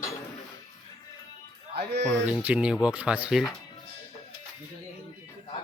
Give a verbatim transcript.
পনেরো ইঞ্চি new box first field.